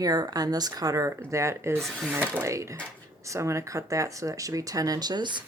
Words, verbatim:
here on this cutter, that is my blade. So I'm going to cut that, so that should be ten inches.